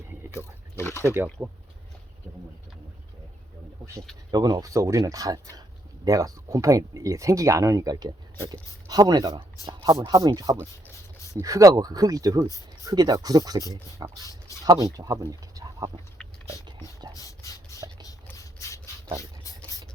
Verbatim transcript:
이쪽 여기 시작해갖고 여러분 여러분 혹시 여기는 없어. 우리는 다 내가 곰팡이 생기가 안 하니까 이렇게 이렇게 화분에다가 자, 화분 화분 있죠 화분 이 흙하고 흙 있죠 흙 흙에다가 구석구석에 화분 있죠 화분 이렇게 자 화분 이렇게 자 이렇게 자 이렇게